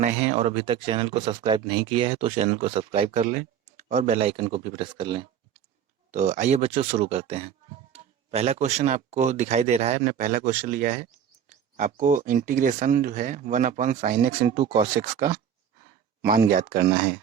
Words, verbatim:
नए हैं और अभी तक चैनल को सब्सक्राइब नहीं किया है तो चैनल को सब्सक्राइब कर लें और बेल आइकन को भी प्रेस कर लें। तो आइए बच्चों शुरू करते हैं। पहला क्वेश्चन आपको दिखाई दे रहा है, हमने पहला क्वेश्चन लिया है। आपको इंटीग्रेशन जो है one upon sine x into cos x का मान ज्ञात करना है।